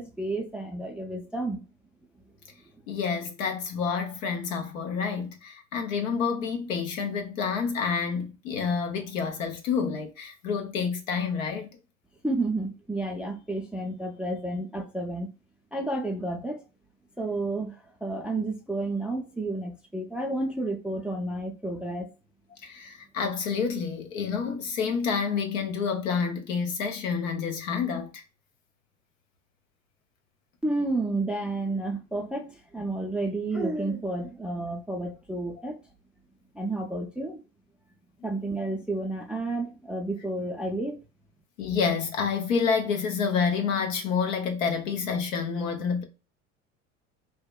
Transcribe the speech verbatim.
space and uh, your wisdom. Yes, that's what friends are for, right? And remember, be patient with plans and uh, with yourself too. Like, growth takes time, right? Yeah, yeah, patient, uh, present, observant. I got it, got it. So uh, I'm just going now. See you next week. I want to report on my progress. Absolutely. You know, same time we can do a planned game session and just hang out. Hmm, then uh, perfect. I'm already looking for uh, forward to it. And how about you? Something else you wanna add uh, before I leave? Yes, I feel like this is a very much more like a therapy session more than a